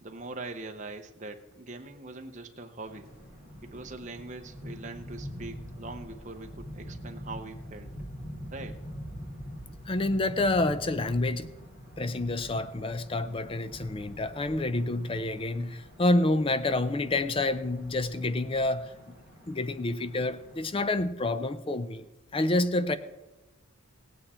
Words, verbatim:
the more I realized that gaming wasn't just a hobby, it was a language we learned to speak long before we could explain how we felt. Right? And in that, uh, it's a language. Pressing the short bu- start button, it's a mean. uh, I'm ready to try again. Uh, no matter how many times I'm just getting uh, getting defeated, it's not a problem for me. I'll just uh, try.